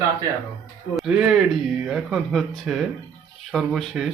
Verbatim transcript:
আছে আরো রেডি। এখন হচ্ছে সর্বশেষ